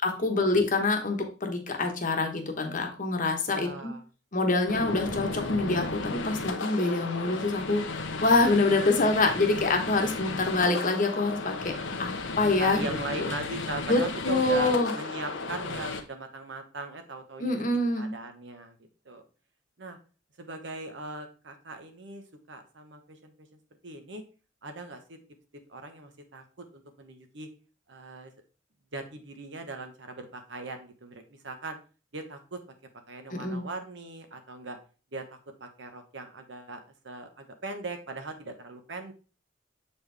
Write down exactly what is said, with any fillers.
Aku beli karena untuk pergi ke acara gitu kan Kak, aku ngerasa itu Ah. modelnya udah cocok nih di aku, tapi pas datang beda mulu, terus aku, wah bener-bener kesel Kak, jadi kayak aku harus muter balik lagi, aku harus pakai apa ya, Cari yang lain gitu. lagi kan, padahal kita udah Betul. menyiapkan kan, udah matang-matang, eh tahu-taunya begini Mhm. keadaannya, gitu. Nah, sebagai, eee, Kakak ini suka sama fashion-fashion seperti ini, ada nggak sih tips-tips orang yang masih takut untuk menunjuki, eee, se jati dirinya dalam cara berpakaian gitu? Mere misalkan dia takut pakai pakaian yang Mhm. warna-warni, atau enggak dia takut pakai rok yang agak se agak pendek, padahal tidak terlalu pen